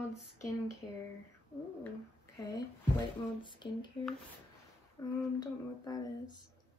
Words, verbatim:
Skincare. Ooh, okay. White mold skincare. Um, don't know what that is.